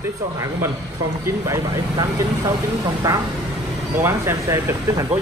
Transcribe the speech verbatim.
Tiếp số điện thoại của mình không chín bảy bảy tám chín sáu chín không tám. Mua bán xem xe trực tiếp thành phố